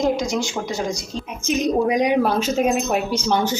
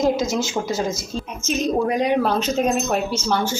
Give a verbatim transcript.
একটা জিনিস করতে চলেছি। অ্যাকচুয়ালি ওর বেলার মাংস থেকে আমি কয়েক পিস মাংস